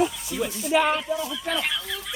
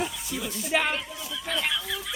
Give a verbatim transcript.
Iwan.